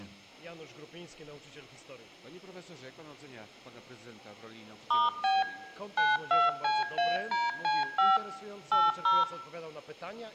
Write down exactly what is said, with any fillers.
Janusz Grupiński, nauczyciel historii. Panie profesorze, jak pan ocenia pana prezydenta w roli nauczyciela historii? Kontakt z młodzieżą bardzo dobry, mówił interesująco, wyczerpująco odpowiadał na pytania